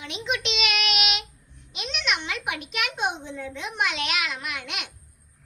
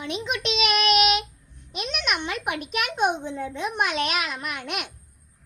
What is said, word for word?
Morning കുട്ടികളെ, ഇന്ന് നമ്മൾ പഠിക്കാൻ പോകുന്നത് മലയാളമാണ്.